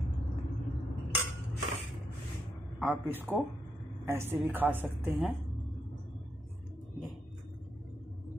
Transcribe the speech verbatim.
आप इसको ऐसे भी खा सकते हैं।